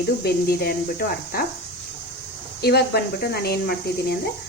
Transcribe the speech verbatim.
ಇದು ಬೆಂದಿದೆ ಅಂದ್ಬಿಟ್ಟು ಅರ್ಥ. ಇವಾಗ ಬಂದ್ಬಿಟ್ಟು ನಾನು ಏನು ಮಾಡ್ತಿದ್ದೀನಿ ಅಂದರೆ